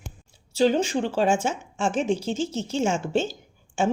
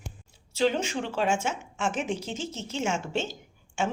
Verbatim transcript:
চলুন শুরু করা যাক। আগে দেখিয়ে দিই কী কী লাগবে। আমি